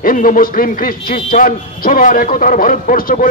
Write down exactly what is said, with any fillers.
হিন্দু মুসলিম খ্রিস্টান সবার একতার ভারতবর্ষ